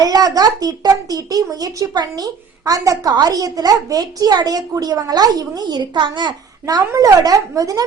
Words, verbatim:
அழகா திட்டம் தீட்டி முயற்சி பண்ணி அந்த காரியத்துல வெற்றி அடையக்கூடியவங்களா இவங்க இருக்காங்க. நம்மளோட மிதுன